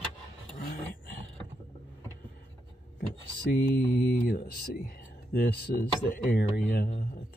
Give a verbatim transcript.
Right. Let's see, let's see. This is the area.